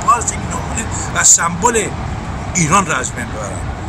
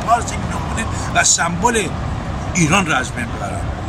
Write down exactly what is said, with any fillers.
پارس، این نمونه و سمبل ایران را از بین ببرن.